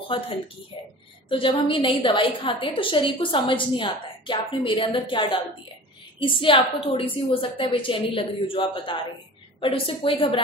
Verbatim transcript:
बहुत हल्की है। तो जब हम ये नई दवाई खाते हैं तो शरीर को समझ नहीं आता है कि आपने मेरे अंदर क्या डाल दिया है, इसलिए आपको थोड़ी सी हो सकता है बेचैनी लग रही हो जो आप बता रहे हैं, बट उससे कोई घबरा